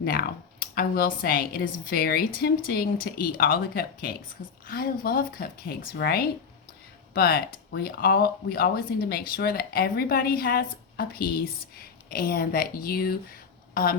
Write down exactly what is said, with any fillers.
Now, I will say it is very tempting to eat all the cupcakes because I love cupcakes, right? But we all we always need to make sure that everybody has a piece and that you um,